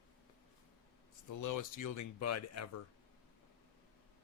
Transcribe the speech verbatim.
It's the lowest yielding bud ever.